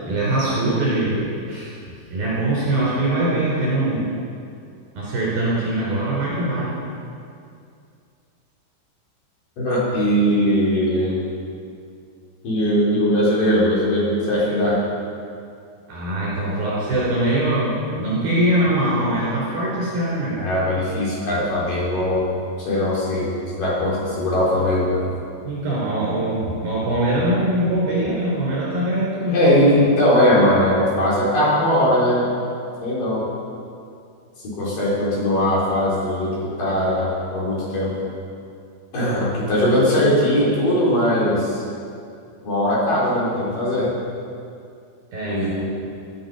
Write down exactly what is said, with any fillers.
Ele é raçudo. Ele ele é bom sim, eu acho que ele vai bem, tendo um acertando o time agora, vai que vai. Ah, e, e, o- e o brasileiro? O brasileiro, o que que você acha que dá? Ah, então vou falar pra você, eu também eu não queria não, mas a Alemanha tá forte esse ano, velho. Ah, tá difícil, cara. O Flamengo, não sei não se, se dá conta de segurar o Flamengo, não. Então, o, o Palmeiras não, não bobeia, né? O Palmeiras tá ganhando todo É, jogo. então, é, mas é fase acaba uma hora, né? Sei não. Se consegue continuar a fase do jeito que tá por muito tempo. Que tá jogando certinho, tudo, mas uma hora acaba, né? Não tem o que fazer. É, e o,